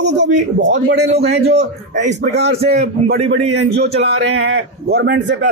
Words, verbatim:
लोगों को भी बहुत बड़े लोग हैं जो इस प्रकार से बड़ी बड़ी एनजीओ चला रहे हैं, गवर्नमेंट से